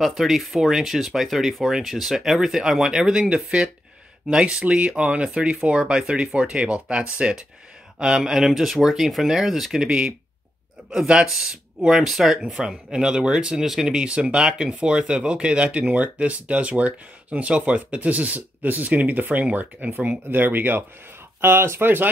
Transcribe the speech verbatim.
about thirty-four inches by thirty-four inches. So everything, I want everything to fit nicely on a thirty-four by thirty-four table. That's it. Um, and I'm just working from there. There's going to be, that's where I'm starting from, in other words. And there's going to be some back and forth of, okay, that didn't work, this does work, and so forth. But this is, this is going to be the framework. And from there we go. Uh, as far as I